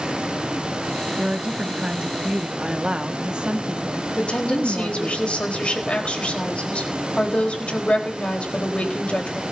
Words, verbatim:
There are different kinds of beauty I allow, and some people... The tendencies which the censorship exercises are those which are recognized by the waking judgment.